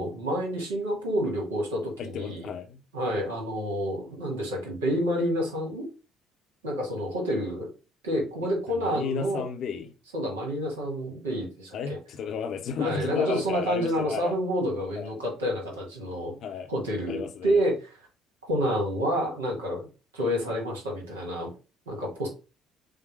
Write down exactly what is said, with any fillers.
前にシンガポール旅行した時に、はい、はい、あの、何でしたっけ、ベイマリーナさんなんかそのホテルで、ここでコナンの、マリーナサンベイ。そうだ、マリーナサンベイでしたっけ。ちょっとわかんないです。はい、なんかちょっとそんな感じのあのサーフボードが上に乗っかったような形のホテルで、はいね、コナンはなんか上映されましたみたいな、なんかポス